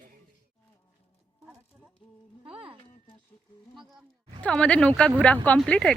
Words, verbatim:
তো আমাদের নৌকা ঘোরা কমপ্লিট হয়ে